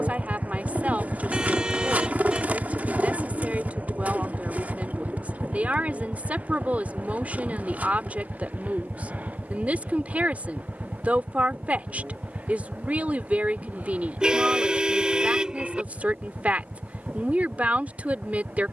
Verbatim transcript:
I have myself just to be necessary to dwell on their resemblance. They are as inseparable as motion and the object that moves. And this comparison, though far-fetched, is really very convenient. Knowledge the exactness of certain facts, and we are bound to admit their